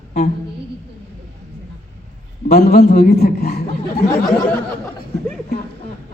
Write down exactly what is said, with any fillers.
ಬಂದ್ ಬಂದ್ ಹೋಗಿತ್ತಕ್ಕ